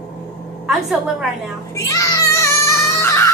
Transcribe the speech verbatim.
I'm so lit right now. Yeah!